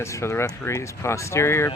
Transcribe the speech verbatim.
For the referees, posterior